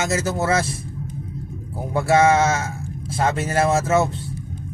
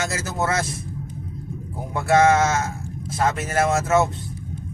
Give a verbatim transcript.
ganitong oras. Kung baga sabi nila mga troops,